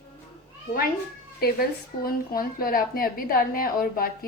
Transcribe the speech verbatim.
one table spoon cornflour आपने अभी डालना है और बाकी